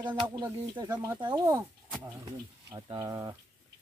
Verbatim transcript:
Lang ako naghihintay sa mga tao. At uh,